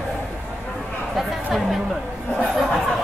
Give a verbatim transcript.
Ça fait un peu